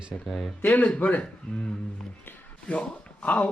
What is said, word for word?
શકાય તેલ જ ભરે. જો આ